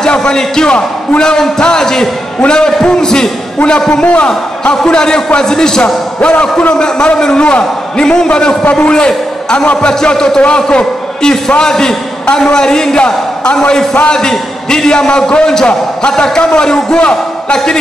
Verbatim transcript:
hujafanikiwa, unayo mtaji, unayo pumzi, unapumua, hakuna aliyekuazimisha wala hakuna mara umenunua, ni Mungu amekupa bure, amewapatia watoto wako hifadhi, amewalinda, amewahifadhi dhidi ya magonjwa hata kama waliugua, lakini